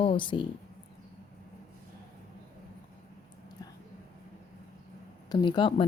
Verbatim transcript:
สี่ตรงนี้ก็เหมือน